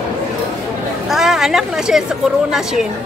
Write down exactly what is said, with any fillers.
Ah, anak na siya sa Corona Shin.